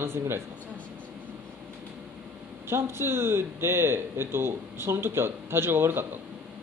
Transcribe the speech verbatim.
何戦ぐらいですか？キャンプツーで、えっと、その時は体調が悪かったの？